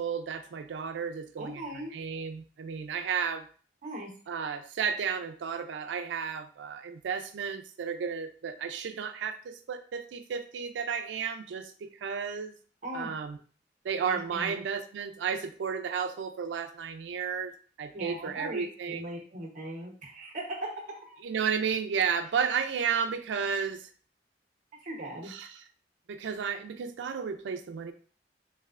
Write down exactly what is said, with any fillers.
old, that's my daughter's, it's going in her Okay. name. I mean, I have, Nice. uh, sat down and thought about I have, uh, investments that are gonna that I should not have to split fifty fifty that I am just because, Oh, um, they are my okay. investments. I supported the household for the last nine years. I Yeah, paid for every everything. thing. You know what I mean? Yeah, but I am because That's your dad. because I because God will replace the money